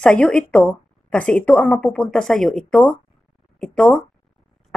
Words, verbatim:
sa'yo ito, kasi ito ang mapupunta sa'yo, ito, ito,